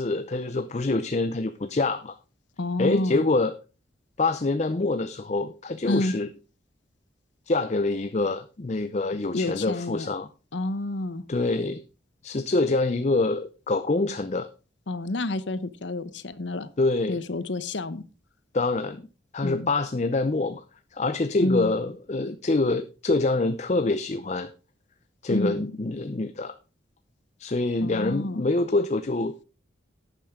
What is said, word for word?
他就说不是有钱人他就不嫁嘛。哦，哎，结果八十年代末的时候，她就是嫁给了一个那个有钱的富商。哦，对，是浙江一个搞工程的。哦，那还算是比较有钱的了。对，那时候做项目。当然，他是八十年代末嘛，嗯、而且这个、嗯、呃，这个浙江人特别喜欢这个女的，嗯、所以两人没有多久就